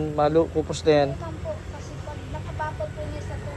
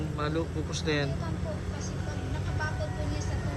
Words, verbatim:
Malo, kupos na yan.